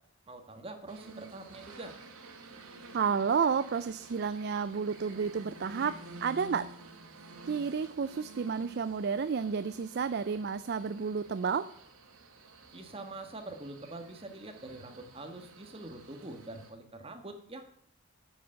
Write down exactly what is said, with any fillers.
Mau tahu nggak proses bertahapnya juga? Kalau proses hilangnya bulu tubuh itu bertahap, ada nggak ciri khusus di manusia modern yang jadi sisa dari masa berbulu tebal? Sisa massa berbulu tebal bisa dilihat dari rambut halus di seluruh tubuh dan folikel rambut yang